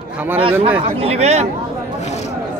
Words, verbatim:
খামারের জন্য